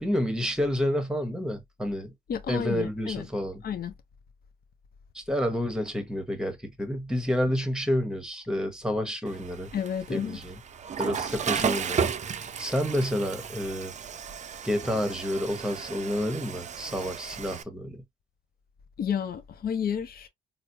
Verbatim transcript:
Bilmiyorum, ilişkiler üzerine falan değil mi? Hani Ya aynı. evlenebiliyorsun Evet. falan. Aynen. İşte herhalde o yüzden çekmiyor pek erkekleri. Biz genelde çünkü şey oynuyoruz. e, savaş oyunları Evet, evet. diyebileceğim. Ya da strateji oyunları. Sen mesela e, G T A harici böyle o tarz oyun oynadın mı? Savaş, silahlı böyle. Ya hayır.